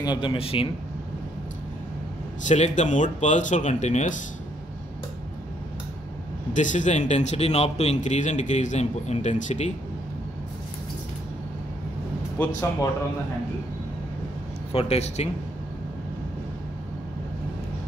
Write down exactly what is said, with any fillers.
of the machine. Select the mode, pulse or continuous. This is the intensity knob to increase and decrease the intensity. Put some water on the handle for testing.